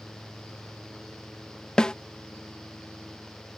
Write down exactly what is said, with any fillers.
(no speech)